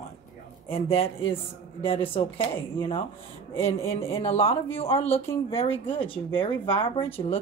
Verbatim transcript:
And that is that is okay, you know. And, and, and a lot of you are looking very good. You're very vibrant. You look